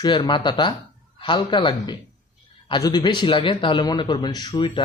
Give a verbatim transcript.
সুইয়ের মাথাটা হালকা লাগবে, আর যদি বেশি লাগে তাহলে মনে করবেন সুইটা